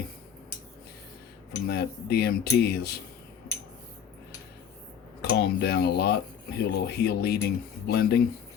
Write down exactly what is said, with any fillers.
from that D M T has calmed down a lot. A little heel leading blending.